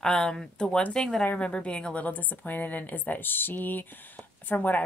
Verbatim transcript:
Um, the one thing that I remember being a little disappointed in is that she, from what I